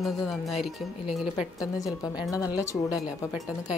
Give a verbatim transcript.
ത് നന്നായിരിക്കും. ഇല്ലെങ്കിൽ പെട്ടെന്ന് ചിലപ്പം എണ്ണ നല്ല ചൂടല്ലേ, അപ്പോൾ പെട്ടെന്ന്